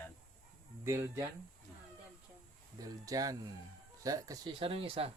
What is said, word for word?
Deljan. Ah, Deljan. Deljan. Sa kasi siya nung isa.